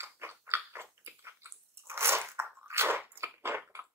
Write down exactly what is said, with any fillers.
(no speech)